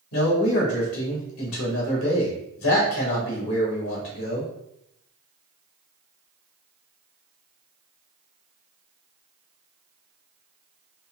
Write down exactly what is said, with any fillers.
No, we are drifting into another bay. That cannot be where we want to go.